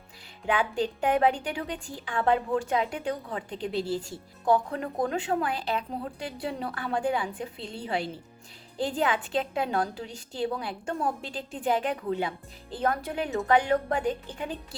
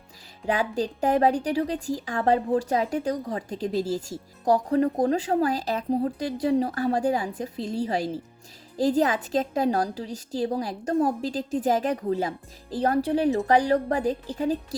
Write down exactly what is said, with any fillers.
রাত দেড়টায় বাড়িতে ঢুকেছি, আবার ভোর চারটেতেও ঘর থেকে বেরিয়েছি। কখনো কোনো সময় এক মুহূর্তের জন্য আমাদের আনসে ফিলই হয়নি। এই যে আজকে একটা নন টুরিস্টি এবং একদম অফবিট একটি জায়গায় ঘুরলাম, এই অঞ্চলের লোকাল লোক বাদে এখানে